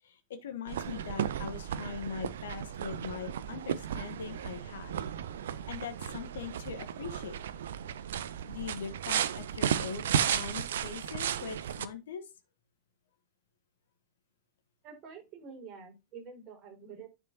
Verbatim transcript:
It reminds me that I was trying my best with my understanding I had, and that's something to appreciate. Do you look back at your old Spanish classes with fondness? Surprisingly, yes, even though I wouldn't